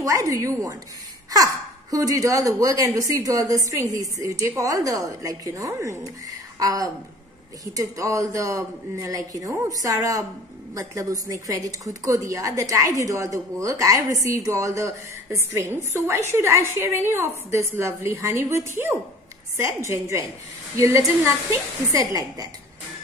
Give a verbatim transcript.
Why do you want? Ha! Who did all the work and received all the strings? He, he took all the, like, you know, uh, he took all the, like, you know, Sara, matlab usne credit khud ko diya, that I did all the work, I received all the, the strings, so why should I share any of this lovely honey with you? Said Jen Jen. You little nothing, he said like that.